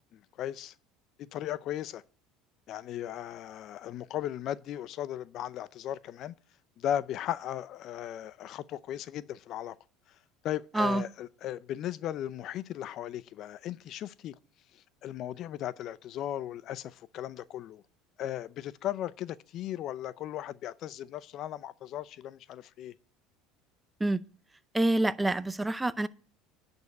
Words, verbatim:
إمم، كويس، دي طريقة كويسة، يعني آآ المقابل المادي قصاد ال مع الاعتذار كمان، ده بيحقق آآ خطوة كويسة جدًا في العلاقة. طيب آه. آآ ال آآ بالنسبة للمحيط اللي حواليكِ بقى، أنتِ شُفتِ المواضيع بتاعة الاعتذار والأسف والكلام ده كلّه، آآ بتتكرر كده كتير والّا كل واحد بيعتز بنفسه، لا أنا ما اعتذرش، لا مش عارف إيه؟ إمم. آآ لأ، لأ، بصراحة أنا